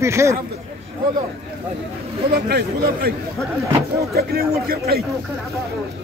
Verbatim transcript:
بخير خذ خذ القيد خذ القيد فوقك اللي هو القيد